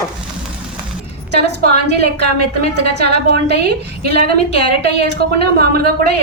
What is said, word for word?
చాలా స్పాంజీ లెక్క మెత్త మెత్తగా చాలా బాగుంటాయి. ఇలాగ మీరు క్యారెట్ అవి వేసుకోకుండా మామూలుగా కూడా